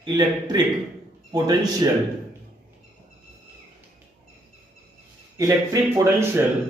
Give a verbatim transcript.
electric potential electric potential